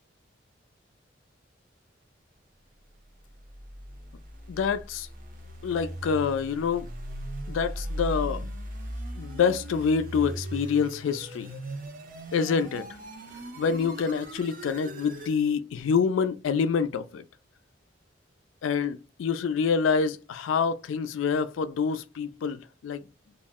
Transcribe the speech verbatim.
That's like uh, you know that's the best way to experience history, isn't it? When you can actually connect with the human element of it, and you should realize how things were for those people, like